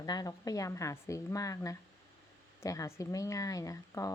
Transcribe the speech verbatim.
ได้เราก็พยายามหาซื้อมากนะแต่หาซื้อไม่ง่ายนะก็